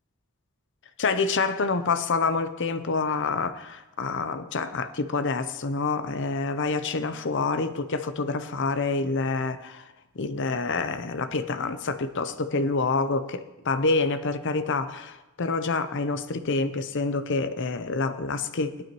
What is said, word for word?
Cioè, di certo non passavamo il tempo a, a- cioè, a- tipo adesso, no? Eh, vai a cena fuori, tutti a fotografare il- il- la pietanza piuttosto che il luogo, che va bene per carità, però già ai nostri tempi, essendo che eh, la, la sche-